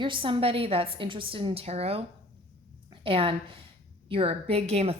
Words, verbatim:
you're somebody that's interested in tarot and you're a big Game of